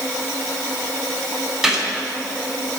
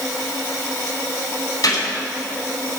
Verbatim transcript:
(no speech)